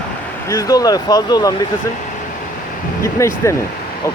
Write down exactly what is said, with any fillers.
yüzde olarak fazla olan bir kısım gitmek istemiyor.